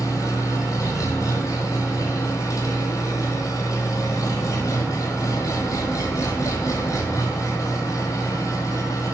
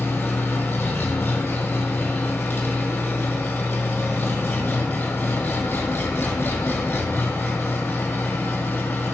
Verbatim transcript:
(no speech)